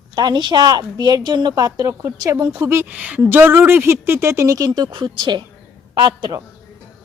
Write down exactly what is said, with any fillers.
তানিশা বিয়ের জন্য পাত্র খুঁজছে এবং খুবই জরুরি ভিত্তিতে তিনি কিন্তু খুঁজছে পাত্র।